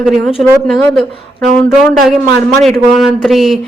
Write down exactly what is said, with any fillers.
ಚಲೋತ್ನಾಗ ಅದು round round ಆಗಿ ಮಾಡಿ ಮಾಡಿ ಇಟ್ಕೊಳ್ಳೋಣಂತ್ರಿ.